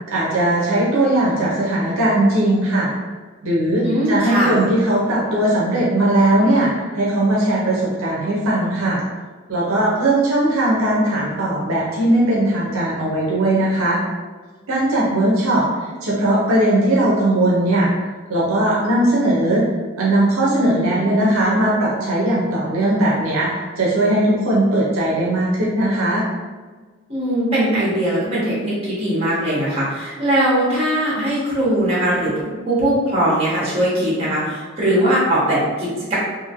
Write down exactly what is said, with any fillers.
อาจจะใช้ตัวอย่างจากสถานการณ์จริงค่ะหรืออืมจะให้ค่ะคนที่เขาปรับตัวสำเร็จมาแล้วเนี่ยให้เขามาแชร์ประสบการณ์ให้ฟังค่ะแล้วก็เพิ่มช่องทางการถามตอบแบบที่ไม่เป็นทางการเอาไว้ด้วยนะคะการจัดเวิร์กช็อปเฉพาะประเด็นที่เรากังวลเนี่ยเราก็นำเสนอเอ่อนำข้อเสนอแนะเนี่ยนะคะมาปรับใช้อย่างต่อเนื่องแบบเนี้ยจะช่วยให้ทุกคนเปิดใจได้มากขึ้นนะคะ อืมเป็นไอเดียแล้วก็เป็นเทคนิคที่ดีมากเลยนะคะแล้วถ้าให้ครูนะคะหรือผู้ผู้ปกครองเนี่ยค่ะช่วยคิดนะคะหรือว่าออกแบบกิจกรรม